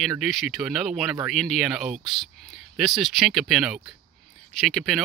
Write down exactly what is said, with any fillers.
introduce you to another one of our Indiana oaks. This is chinkapin oak. Chinkapin